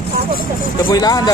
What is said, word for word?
Ito po ilahan.